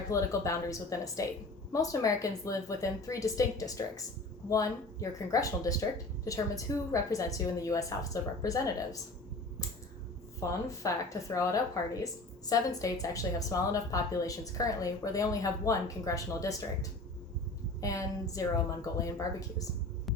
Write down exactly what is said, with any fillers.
Political boundaries within a state. Most Americans live within three distinct districts. One, your congressional district, determines who represents you in the U S House of Representatives. Fun fact to throw out at parties, seven states actually have small enough populations currently where they only have one congressional district, and zero Mongolian barbecues.